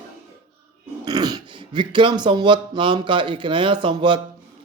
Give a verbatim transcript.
विक्रम संवत नाम का एक नया संवत